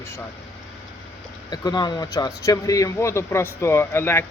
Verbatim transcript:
Економимо час. Чим гріємо воду, просто електрикою.